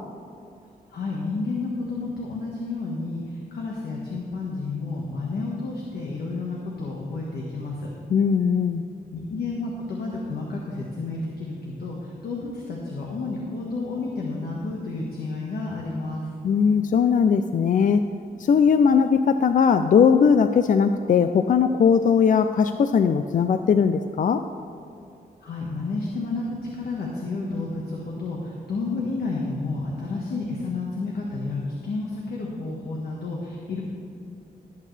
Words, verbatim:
はい、人間の子供と同じようにカラスやチンパンジーも真似を通していろいろなことを覚えていきます。うんうん。人間は言葉で細かく説明できるけど、動物たちは主に行動を見て学ぶという違いがあります。うん、そうなんですね。そういう学び方が道具だけじゃなくて他の行動や賢さにもつながってるんですか？はい、真似して学ぶ力が強い動物ほど、道具以外にも新しい餌の集め方や危険を避ける方法などいろ